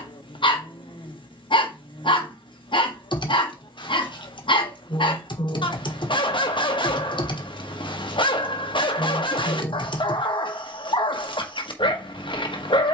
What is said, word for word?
(no speech)